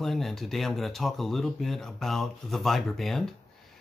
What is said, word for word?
And today I'm going to talk a little bit about the Viberband.